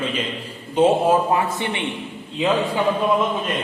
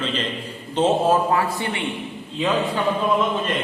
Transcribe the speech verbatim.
दो और पांच से नहीं, यह इसका मतलब अलग हो जाएगा।